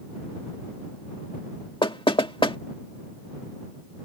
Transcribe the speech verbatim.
(no speech)